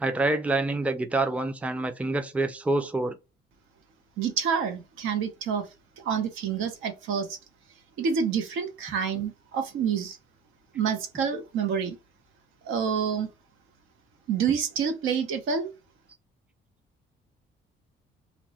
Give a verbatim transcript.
I tried learning the guitar once and my fingers were so sore. Guitar can be tough on the fingers at first. It is a different kind of mus- musical memory. Uh, do you still play it well?